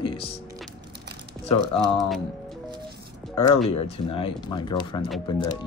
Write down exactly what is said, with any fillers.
Peace. So um, earlier tonight, my girlfriend opened the